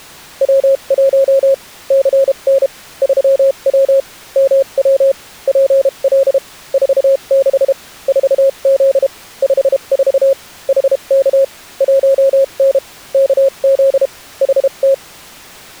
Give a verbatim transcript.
(no speech)